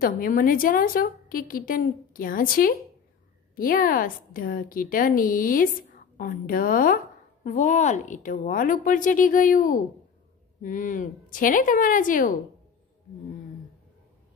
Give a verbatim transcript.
તમે મને જણાવશો કે કિટન ક્યાં છે? Yes, the kitten is on the wall. એ તો વોલ ઉપર ચડી ગયું. હમ છે ને તમારા જેવું.